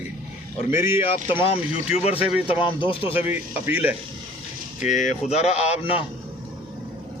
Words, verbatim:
और मेरी आप तमाम यूट्यूबर से भी, तमाम दोस्तों से भी अपील है कि खुदारा आप ना